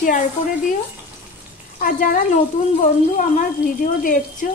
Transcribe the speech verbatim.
Share করে দিও। আর যারা নতুন বন্ধু আমার ভিডিও দেখছো